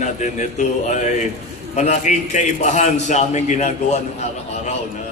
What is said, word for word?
natin ito ay malaking kaibahan sa aming ginagawa ng araw-araw na